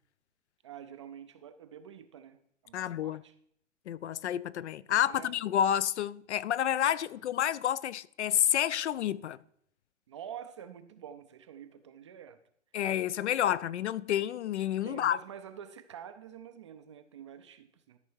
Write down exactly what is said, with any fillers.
Ah, geralmente eu, eu bebo I P A, né? A mais Ah, boa. forte. Eu gosto da I P A também. A APA também É. eu gosto. É, mas na verdade, o que eu mais gosto é, é Session I P A. Nossa, é muito bom. Session I P A, eu tomo direto. É, esse é o melhor. Pra mim não tem nenhum Tem bar. umas mais adocicadas e umas menos, né? Tem vários tipos, né?